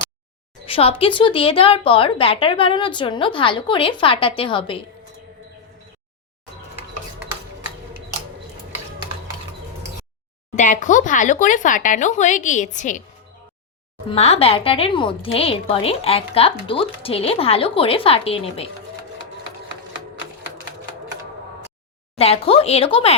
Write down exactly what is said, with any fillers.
সব কিছু দিয়ে দেওয়ার পর ব্যাটার বানানোর জন্য ভালো করে ফাটাতে হবে। দেখো ভালো করে ফাটানো হয়ে গিয়েছে। মা ব্যাটারের মধ্যে এরপরে এক কাপ দুধ ঢেলে ভালো করে ফাটিয়ে নেবে। দেখো এরকম